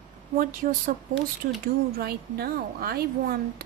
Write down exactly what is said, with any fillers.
what you're supposed to do right now. I want